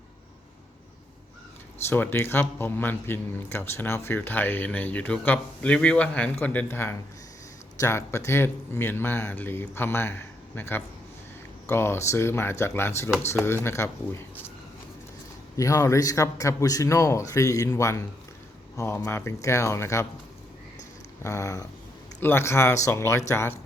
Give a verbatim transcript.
สวัสดีครับผมมันพินกับช anel ฟิลไทยใน YouTube ครับรีวิวอาหารก่อนเดินทางจากประเทศเมียนมาหรือพม่านะครับก็ซื้อมาจากร้านสะดวกซื้อนะครับอุ้ยยี่ห้อ Rich ครับคาปูชิโน่ ทรี อิน วัน ห่อมาเป็นแก้วนะครับราคาสองร้อยจาร์ด